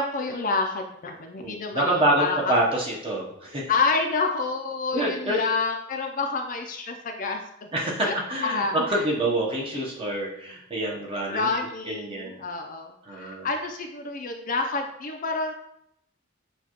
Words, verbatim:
Ako yung lakad naman, hindi naman yung Nakabagong lakad sapatos ito. ay naku, yun lang. Pero baka ma-stress sa gastos diyan. Baka 'di ba walking shoes or ayan running boot Running, ganyan. oo. Ah. Ano siguro yun lakad yung parang